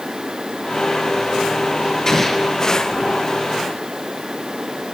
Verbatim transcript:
(no speech)